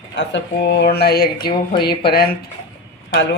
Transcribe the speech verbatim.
असं पूर्ण एकजीव होईपर्यंत हलवून